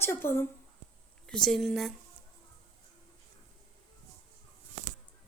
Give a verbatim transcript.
yapalım güzelinden.